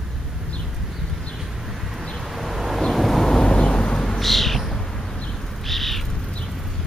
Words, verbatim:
(no speech)